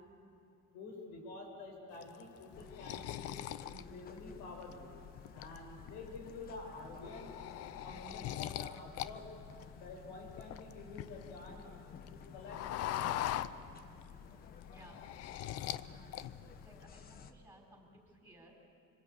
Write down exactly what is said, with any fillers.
push because the strategic courses can be incredibly powerful and they give you the argument function for the approach. The point can be give you the chance to collect Yeah. So I would like to share some tips here.